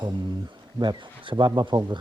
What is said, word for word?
ผมแบบฉบับมาผมก็